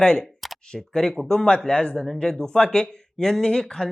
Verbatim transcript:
राहिले. शेतकरी कुटुंबातल्याच धनंजय दुफाके यांनीही